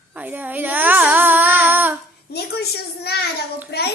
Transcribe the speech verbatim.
Ajde, ajde. Neko još zna da go pravi.